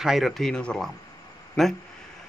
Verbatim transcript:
hai rật thi nâng sẵn lòng nè